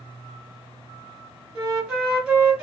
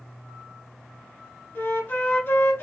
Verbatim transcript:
(no speech)